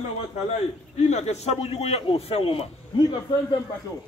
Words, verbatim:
wa taala ina ke sabu yugo ya o fɛn o ma ni ka fɛn fɛn bato